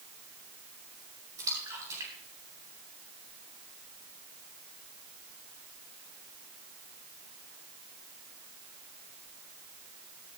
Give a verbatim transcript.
(no speech)